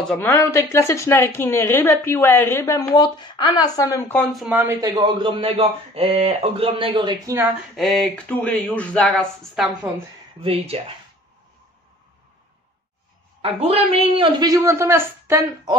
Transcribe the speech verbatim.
Mamy tutaj klasyczne rekiny, rybę piłę, rybę młot, a na samym końcu mamy tego ogromnego, e, ogromnego rekina, e, który już zaraz stamtąd wyjdzie. A górę Myjni odwiedził natomiast ten